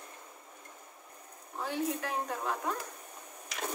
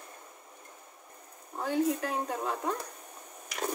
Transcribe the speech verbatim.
oil heat అయిన తర్వాత